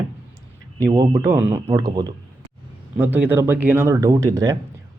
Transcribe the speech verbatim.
ನೀವು ಹೋಗ್ಬಿಟ್ಟು ನೋಡ್ಕೋಬೋದು. ಮತ್ತು ಇದರ ಬಗ್ಗೆ ಏನಾದರೂ ಡೌಟ್ ಇದ್ದರೆ